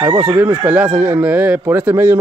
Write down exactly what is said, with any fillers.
Ahí voy a subir mis peleas en, en, eh, por este medio.